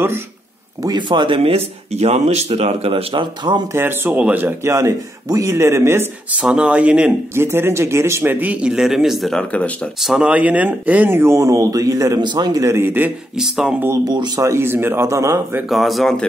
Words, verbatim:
Bu ifademiz yanlıştır arkadaşlar. Tam tersi olacak. Yani bu illerimiz sanayinin yeterince gelişmediği illerimizdir arkadaşlar. Sanayinin en yoğun olduğu illerimiz hangileriydi? İstanbul, Bursa, İzmir, Adana ve Gaziantep.